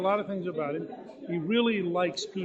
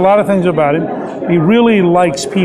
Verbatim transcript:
A lot of things about him. He really likes people.